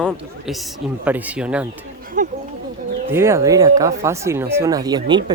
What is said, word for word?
¿no? Es impresionante. Debe haber acá fácil, no sé, unas diez mil personas.